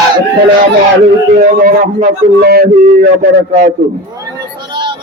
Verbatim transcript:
আসসালামু আলাইকুম ওয়া রাহমাতুল্লাহি ওয়া বারাকাতুহু।